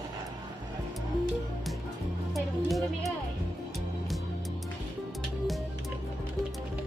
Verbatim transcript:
ใส่ถุงมือได้ไหมเอ่ย